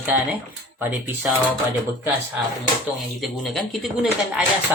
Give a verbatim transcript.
Kan, eh, pada pisau, pada bekas ha, pemotong yang kita gunakan, kita gunakan ayasam.